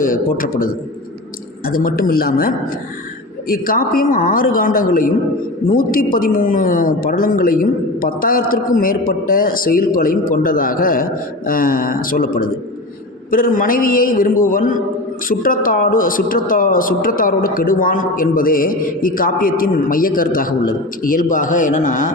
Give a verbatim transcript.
போற்றப்படுது. அது மட்டும் இல்லாமல் இக்காப்பியம் ஆறு காண்டங்களையும் நூற்றி பதிமூணு படலங்களையும் பத்தாயிரத்திற்கும் மேற்பட்ட செயல்களையும் கொண்டதாக சொல்லப்படுது. பிறர் மனைவியை விரும்புவன் சுற்றத்தாடு சுற்றத்தா சுற்றத்தாரோடு கெடுவான் என்பதே இக்காப்பியத்தின் மைய கருத்தாக உள்ளது. இயல்பாக என்னென்னா